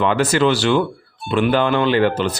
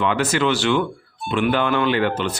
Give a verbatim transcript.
ద్వాదశి రోజు బృందావనం లేదా తులసి